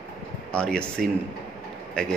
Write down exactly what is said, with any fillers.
R S in again.